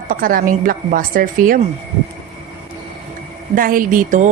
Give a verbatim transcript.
napakaraming blockbuster film. Dahil dito,